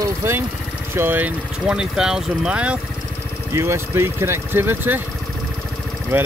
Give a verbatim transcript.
Little thing showing twenty thousand mile U S B connectivity.